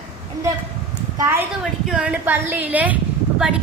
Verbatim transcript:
എന്റെ കായിക പഠിക്കുവാണ് പള്ളിയിലെ പഠി